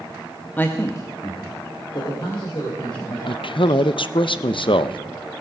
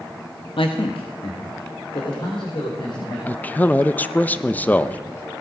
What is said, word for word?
I think that the passages of the Pentateuch I cannot express myself.